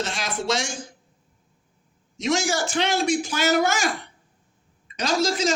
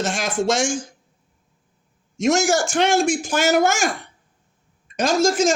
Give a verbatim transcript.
and a half away. You ain't got time to be playing around. And I'm looking at